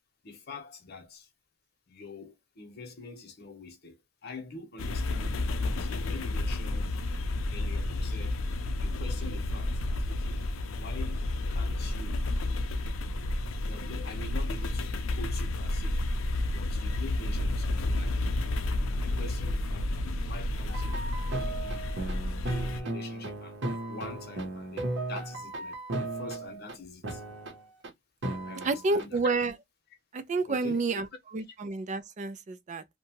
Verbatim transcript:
the fact that your investment is not wasted. I do understand that when you mentioned earlier, you said you question the fact that okay, why can't you? Well, I may not be able to quote you per se, but you did mention something like you question the fact that why can't you be in a relationship at one time and then that is it, like the first and that is it. I I think understand that. where I think where Okay. me and my come in that sense is that